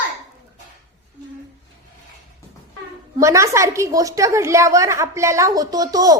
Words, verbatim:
मनासारखी गोष्ट घडल्यावर आपल्याला होतो तो